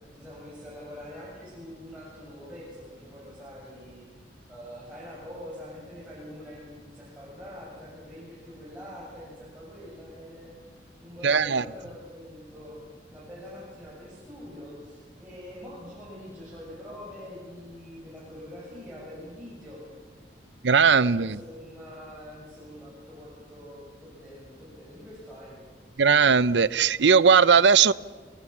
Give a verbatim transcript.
siamo iniziati a lavorare anche su un altro nuovo pezzo, che poi lo sai, uh, fai una cosa, mentre ne fai una, inizi a fare un'altra, poi prendi più quell'altra, inizi a fare quella, un Certo. momento, una bella mattinata in studio, e oggi pomeriggio ho le prove di- della coreografia per il video, e Grande, insomma, insomma, tutto quanto contento, contento di quel fare. grande. Io guarda, adesso